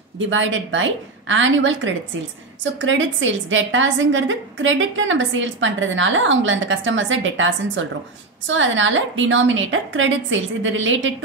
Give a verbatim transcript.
divided by annual credit sales. So credit sales debtors ingiradhu credit la நம்ம sales பண்றதுனால அவங்கள அந்த customers debtors ன்னு சொல்றோம். So அதனால denominator credit sales இது related to